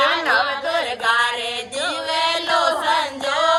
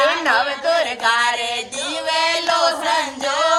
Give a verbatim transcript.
નવ દુર્ગા રે દિવેલો સંજો